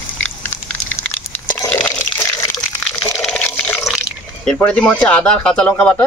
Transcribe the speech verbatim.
এরপরে দিব হচ্ছে আদা আর কাঁচা লঙ্কা বাটা।